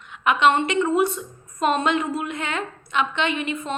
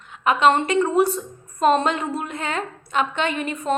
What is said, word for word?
accounting rules formal rule है आपका uniform